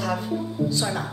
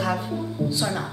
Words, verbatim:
have so much.